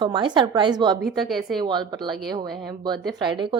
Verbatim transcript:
तो my surprise वो अभी तक ऐसे वॉल पर लगे हुए हैं। बर्थडे फ्राइडे को